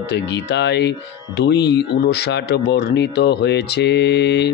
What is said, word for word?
গীতায় দুই উনষাট বর্ণিত হয়েছে।